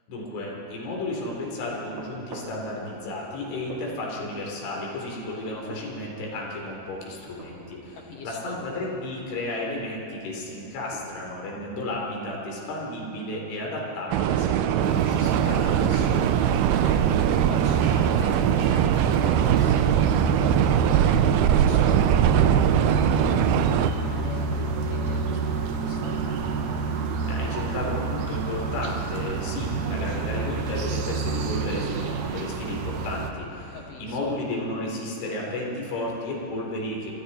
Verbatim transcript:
Dunque, i moduli sono pensati con giunti standardizzati e interfacce universali, così si collegano facilmente anche con pochi strumenti. La Capisco. stampa tre D crea elementi che si incastrano, rendendo l'habitat espandibile e adattabile secondo le necessità della singole Hai centrato un punto importante, sì, la caratteristica deve essere risolvere su delle sfide importanti. I Capisco. moduli devono resistere a venti forti e polveri che